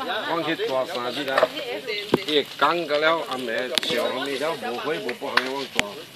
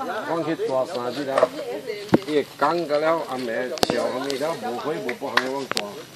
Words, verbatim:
往去抓三只啦，伊会讲个了，暗暝笑你了，无火无不通往抓。